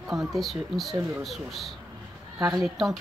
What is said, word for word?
compter sur une seule ressource. Par les temps